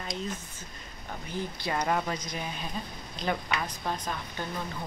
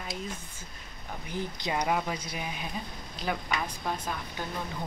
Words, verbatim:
guys अभी ग्यारह बज रहे हैं, मतलब आसपास आफ्टरनून हो